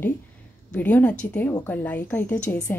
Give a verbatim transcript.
Video నచ్చితే ఒక like అయితే చేసేయండి.